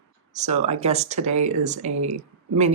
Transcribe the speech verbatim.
So I guess today is a mini